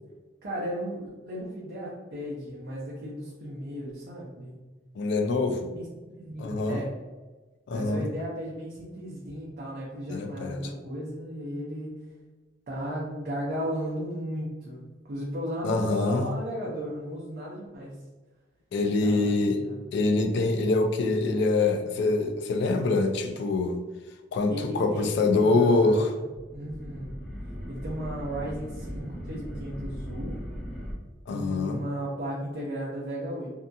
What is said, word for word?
Cara, é um Lenovo IdeaPad, mas aquele dos primeiros, sabe? Um Bem Lenovo? simplesinho. Aham, É, mas é um aham. IdeaPad bem simplesinho e tal, né? Porque já não é a mesma IdeaPad. coisa e aí ele tá gargalando muito. Inclusive pra usar só o Aham. navegador, eu não uso nada demais. Tá, Ele, tá. ele tem, ele é o quê? Ele é, você lembra, tipo, quanto, Ele qual tem uma. processador? Uhum. Ele tem uma Ryzen cinco três mil e quinhentos U e Aham. uma placa integrada Vega oito.